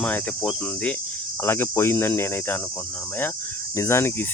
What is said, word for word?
అయితే పోతుంది, అలాగే పోయిందని నేనైతే అనుకుంటున్నాను. నిజానికి